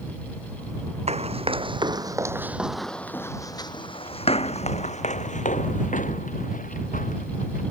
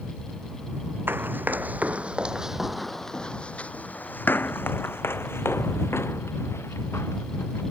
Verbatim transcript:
(no speech)